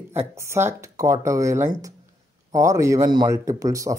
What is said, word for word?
exact cutaway length or even multiples of